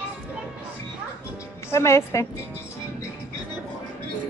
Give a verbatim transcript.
Veme este.